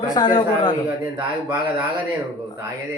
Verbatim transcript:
నేను తాగి బాగా తాగా నేను తాగేదే